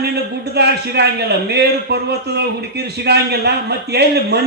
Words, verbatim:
ನಿನ್ನ ಗುಡ್ಡದಾಗ ಸಿಗಂಗಿಲ್ಲ, ಮೇರು ಪರ್ವತದಾಗ ಹುಡುಕಿರ್ ಸಿಗಂಗಿಲ್ಲ, ಮತ್ತೆ ಎಲ್ಲಿ